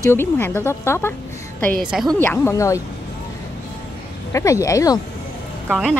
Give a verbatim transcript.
chưa biết mua hàng top top top á thì sẽ hướng dẫn mọi người rất là dễ luôn. Còn cái này